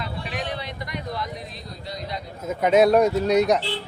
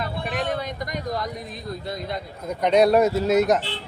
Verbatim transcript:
ಕಡೆಯಲ್ಲೋ ಇದನ್ನ ಈಗ